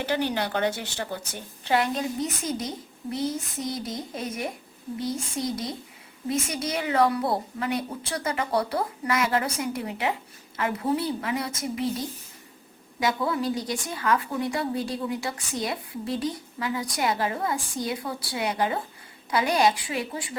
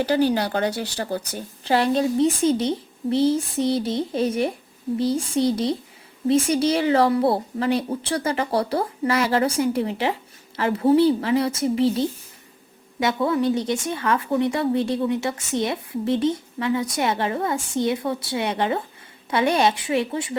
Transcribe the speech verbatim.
এটা নির্ণয় করার চেষ্টা করছি। ট্রায়াঙ্গেল বিসিডি বিসিডি এই যে বিসিডি বিসিডি এর লম্ব মানে উচ্চতাটা কত না এগারো সেন্টিমিটার, আর ভূমি মানে হচ্ছে বিডি। দেখো আমি লিখেছি হাফ গুণিতক বিডি গুণিতক সিএফ, বিডি মানে হচ্ছে এগারো আর সিএফ হচ্ছে এগারো, তাহলে একশো একুশ